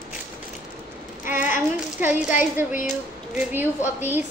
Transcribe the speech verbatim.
And I'm going to tell you guys the review review of these